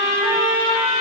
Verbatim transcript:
(no speech)